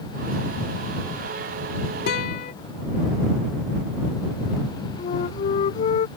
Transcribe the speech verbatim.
(no speech)